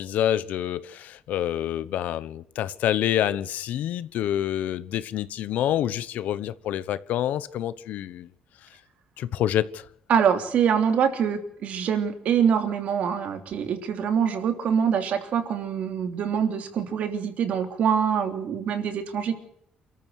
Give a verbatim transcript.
envisage de, heu, ben, t'installer à Annecy, de définitivement ou juste y revenir pour les vacances? Comment tu tu projettes? Alors, c'est un endroit que j'aime énormément, hein, qui et que vraiment je recommande à chaque fois qu'on me demande de ce qu'on pourrait visiter dans le coin ou ou même des étrangers